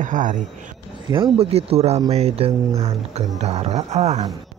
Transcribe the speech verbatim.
hari yang begitu ramai dengan kendaraan.